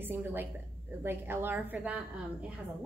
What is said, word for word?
I seem to like the, like L R for that. Um, it has a